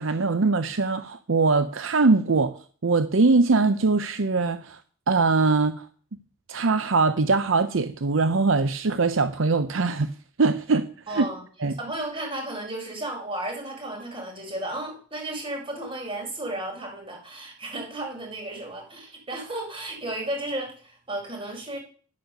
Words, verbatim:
还没有那么深。我看过，我的印象就是，呃，它好比较好解读，然后很适合小朋友看。哦，对。小朋友看他可能就是像我儿子，他看完他可能就觉得，嗯，那就是不同的元素，然后他们的他们的那个什么，然后有一个就是，呃，可能是